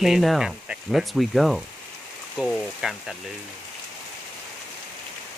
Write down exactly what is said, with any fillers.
Play now. Let's we go. โกการตัดลือ